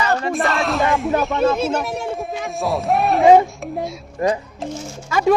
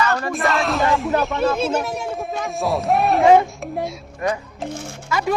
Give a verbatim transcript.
Aku na, aku na, aku na. Aduh.